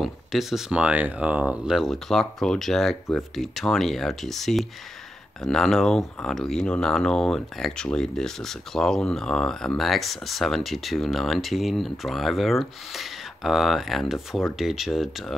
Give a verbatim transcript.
This is my uh, little clock project with the Tiny R T C Nano, Arduino Nano. And actually this is a clone, uh, a Max seventy-two nineteen driver, uh, and a four digit uh,